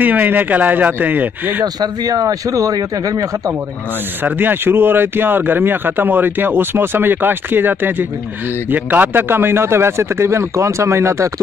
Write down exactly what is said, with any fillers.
इसी महीने कलाए जाते हैं ये ये जब सर्दियाँ शुरू हो रही होती हैं, गर्मियाँ खत्म हो रही हैं, सर्दियाँ शुरू हो रही थी और गर्मियाँ खत्म हो रही थी, उस मौसम में ये काश्त किए जाते हैं जी। ये कातक का महीना होता है, वैसे तकरीबन कौन सा महीना था?